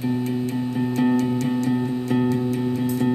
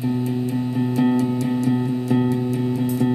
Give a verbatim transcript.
(no speech)